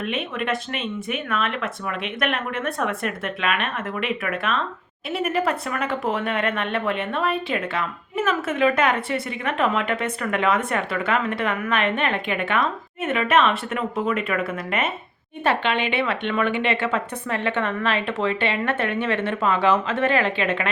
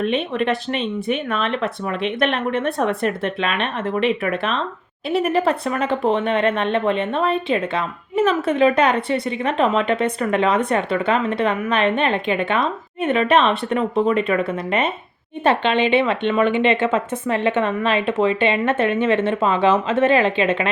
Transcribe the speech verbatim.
ഉള്ളി, ഒരു കഷ്ണം ഇഞ്ചി, നാല് പച്ചമുളക് ഇതെല്ലാം കൂടി ഒന്ന് ചതച്ചെടുത്തിട്ടുള്ളതാണ്. അതുകൂടി ഇട്ടുകൊടുക്കാം. ഇനി ഇതിൻ്റെ പച്ചമണമൊക്കെ പോകുന്നവരെ നല്ലപോലെ ഒന്ന് വഴറ്റിയെടുക്കാം. ഇനി നമുക്ക് ഇതിലോട്ട് അരച്ച് വെച്ചിരിക്കുന്ന ടൊമാറ്റോ പേസ്റ്റ് ഉണ്ടല്ലോ അത് ചേർത്ത് കൊടുക്കാം. എന്നിട്ട് നന്നായി ഒന്ന് ഇളക്കിയെടുക്കാം. ഇനി ഇതിലോട്ട് ആവശ്യത്തിന് ഉപ്പ് കൂടി ഇട്ട് കൊടുക്കുന്നുണ്ട്. ഈ തക്കാളിയുടെയും വറ്റൽമുളകിൻ്റെയും ഒക്കെ പച്ച സ്മെല്ലൊക്കെ നന്നായിട്ട് പോയിട്ട് എണ്ണ തെളിഞ്ഞ് വരുന്നൊരു പാകമാവും. അതുവരെ ഇളക്കിയെടുക്കണേ.